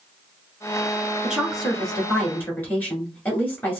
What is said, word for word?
The chalk surface defied interpretation, at least by